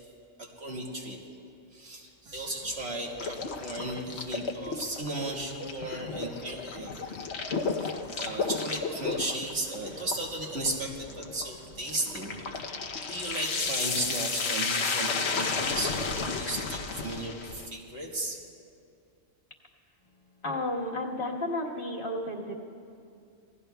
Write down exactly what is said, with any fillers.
a gourmet treat. I also tried popcorn with a hint of cinnamon sugar and clear uh, chocolate milkshakes. Uh, it was totally unexpected but so tasty. Do you like trying snacks from different familiar favorites? Um, I'm definitely open to